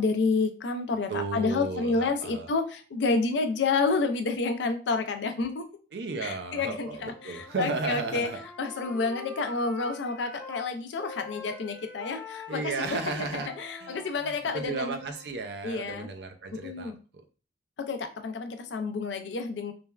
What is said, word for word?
Dari kantor ya, Kak, padahal Betul, freelance heeh. itu gajinya jauh lebih dari yang kantor kadang. Iya, Iya kan, heeh, Kak? betul. Oke oke. Wah, seru banget nih, Kak, ngobrol sama Kakak kayak lagi curhat nih jatuhnya kita ya. Iya. Makasih banget makasih banget ya, Kak, Aku udah juga den makasih ya, udah iya. mendengarkan cerita Mhm. aku. Oke, Kak, kapan-kapan kita sambung lagi ya deng